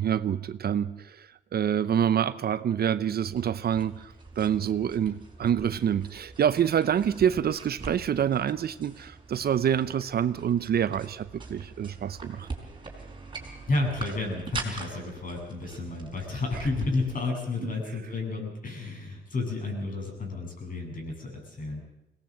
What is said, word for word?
Ja gut, dann, äh, wollen wir mal abwarten, wer dieses Unterfangen dann so in Angriff nimmt. Ja, auf jeden Fall danke ich dir für das Gespräch, für deine Einsichten. Das war sehr interessant und lehrreich. Hat wirklich, äh, Spaß gemacht. Ja, voll gerne. Ich habe mich auch sehr gefreut, ein bisschen meinen Beitrag über die Parks mit reinzubringen und so die ein oder das anderen skurrilen Dinge zu erzählen.